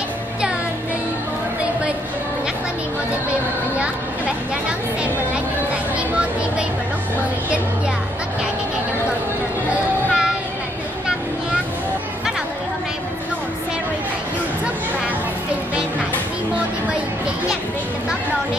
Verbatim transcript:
Trên Nemo ti vi. Mình nhắc tới Nemo ti vi mình phải nhớ các bạn hãy nhớ đón xem mình livestream tại Nemo ti vi vào lúc mười chín giờ tất cả các ngày trong tuần thứ hai và thứ năm nha. Bắt đầu từ ngày hôm nay mình sẽ có một series tại YouTube và một event tại Nemo ti vi chỉ dành riêng cho top donate.